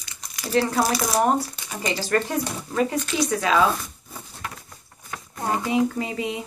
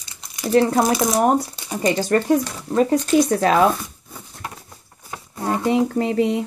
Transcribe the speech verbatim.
It didn't come with the mold. Okay, just rip his rip his pieces out. And I think maybe